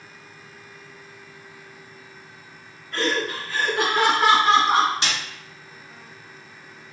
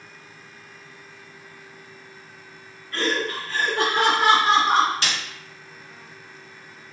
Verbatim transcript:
(no speech)